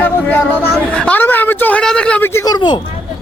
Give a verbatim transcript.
আরে ভাই আমি চোখে না দেখলে আমি কি করবো?